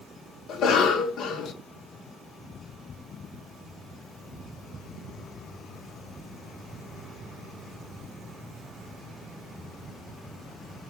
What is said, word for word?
(no speech)